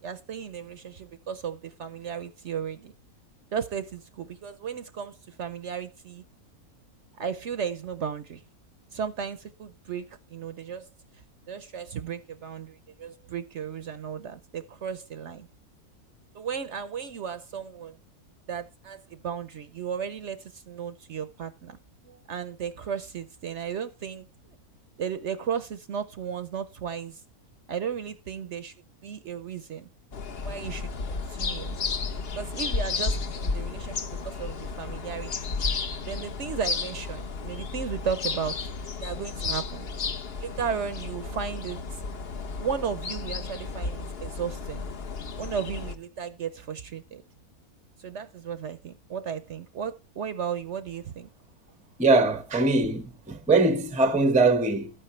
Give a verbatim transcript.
you're staying in a relationship because of the familiarity already. Just let it go, because when it comes to familiarity, I feel there is no boundary. Sometimes people break, you know, they just they just try to break the boundary, they just break your rules and all that. They cross the line. So when and when you are someone that has a boundary, you already let it know to your partner, and they cross it, then I don't think they they cross it not once, not twice. I don't really think there should be a reason why you should continue. Because if you are just in the relationship because of the familiarity, then the things I mentioned, you know, the things we talked about, they are going to happen. Later on, you will find it, one of you will actually find it exhausting. One of you will later get frustrated. So that is what I think. What I think. What What about you? What do you think? Yeah, for me, when it happens that way,